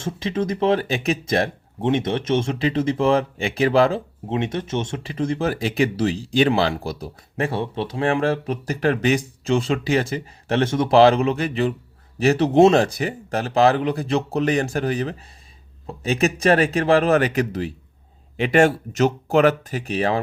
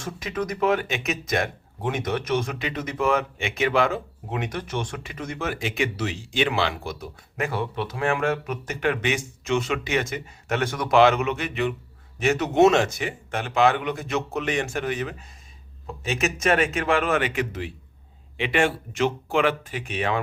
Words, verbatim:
চৌষট্টি to the পাওয়ার একের চার গুণিত চৌষট্টি টু দি পাওয়ার একের বারো গুণিত চৌষট্টি টু দি পাওয়ার একের দুই এর মান কত? দেখো প্রথমে আমরা প্রত্যেকটার বেস চৌষট্টি আছে, তাহলে শুধু পাওয়ারগুলোকে যোগ, যেহেতু গুণ আছে তাহলে পাওয়ারগুলোকে যোগ করলেই অ্যান্সার হয়ে যাবে। একের চার, একের বারো আর একের দুই, এটা যোগ করার থেকে আমার